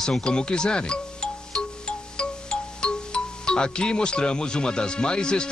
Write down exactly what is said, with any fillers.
São como quiserem. Aqui mostramos uma das mais